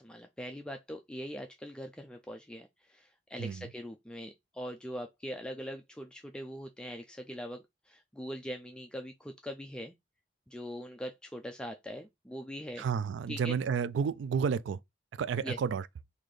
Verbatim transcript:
संभाला। पहली बात तो एआई आजकल घर-घर में पहुँच गया है, एलेक्सा हुँ। के रूप में। और जो आपके अलग-अलग छोटे-छोटे वो होते हैं, एलेक्सा के अलावा गूगल जेमिनी का भी खुद का भी है, जो उनका छोटा-सा आता है, वो भी है। हाँ, हाँ, ठीक है? जेमिनी अ, गूगू गूगल एक्को, एक्को ए यस, एक्को डॉट।